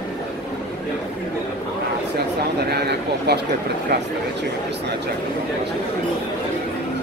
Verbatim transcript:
Samo da nema neko opaškuje pred kasta, već je pisana čak.